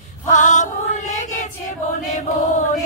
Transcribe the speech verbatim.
ফাগুন লেগেছে বনে বনে।